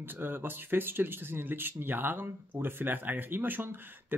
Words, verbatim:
Und äh, was ich feststelle, ist, dass in den letzten Jahren oder vielleicht eigentlich immer schon der